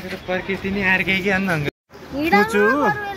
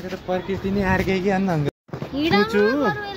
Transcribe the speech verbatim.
पर्किर्ತೀನಿ ಯಾರಿಗೆ ಹೀಗೆ ಅನ್ನಂಗ ಕೂಚು